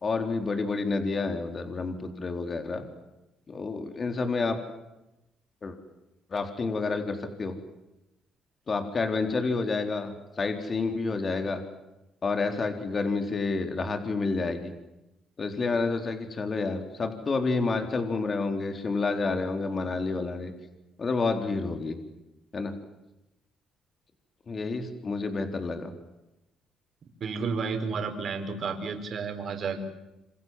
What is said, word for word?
और भी बड़ी बड़ी नदियां हैं उधर, ब्रह्मपुत्र वगैरह। तो इन सब में आप राफ्टिंग वगैरह भी कर सकते हो। तो आपका एडवेंचर भी हो जाएगा, साइट सीइंग भी हो जाएगा, और ऐसा कि गर्मी से राहत भी मिल जाएगी। तो इसलिए मैंने सोचा कि चलो यार, सब तो अभी हिमाचल घूम रहे होंगे, शिमला जा रहे होंगे, मनाली वाला रे, उधर बहुत भीड़ होगी, है ना। यही मुझे बेहतर लगा। बिल्कुल भाई, तुम्हारा प्लान तो काफी अच्छा है वहां जाके।